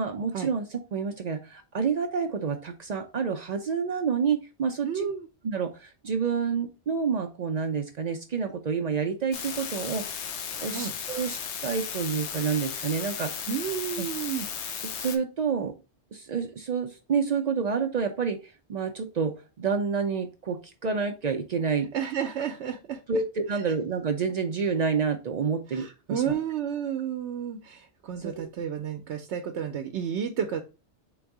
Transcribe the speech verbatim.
まあ、もちはい。ろんさっきも言いましたけど、ありがたいことがたくさんあるはずなのに、ま、そっちうん。なんだろう、自分の、ま、こうなんですかね、好きなことを今やりたいっていうことを押はい。し通したいというか、なんですかね、なんか、ううん、ーん。すると、すそうね、そういうことがあるとやっぱり、まあ、ちょっと旦那にこう聞かなきゃいけないそれってなんだろう、なんか全然自由ないなと思ってるうんうしまったり。んうんうん。今度そう。例えば何かしたいことがあるんだけ「いい？」とか